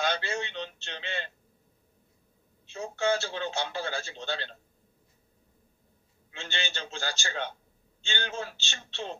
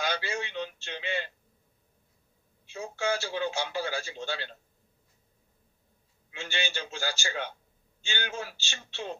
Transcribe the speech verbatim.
아베의 논점에 효과적으로 반박을 하지 못하면 문재인 정부 자체가 일본 침투